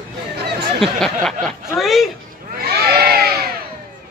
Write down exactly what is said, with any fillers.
Three.